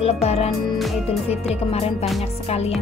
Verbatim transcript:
Lebaran Idul Fitri kemarin banyak sekali yang